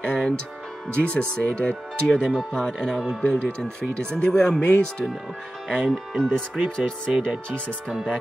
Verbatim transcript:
And Jesus said, uh, tear them apart and I will build it in three days. And they were amazed to know. And in the scripture it said that Jesus come back